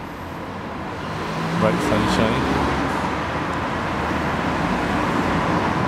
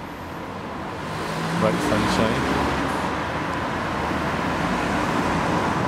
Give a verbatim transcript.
Bright sunshine.